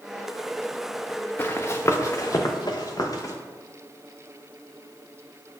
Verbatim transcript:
(no speech)